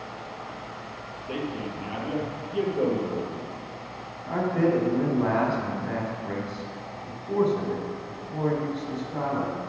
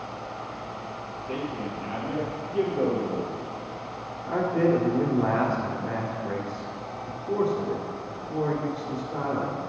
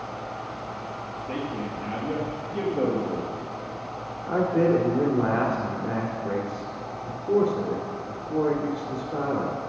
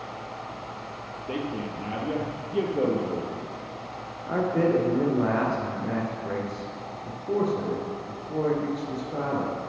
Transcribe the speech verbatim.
I've been in one last match race before Sunday, before I reached this pilot.